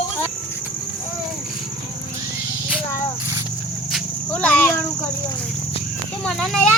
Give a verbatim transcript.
હું લાયો હું લાયો કરિયાણું તો મને નહીં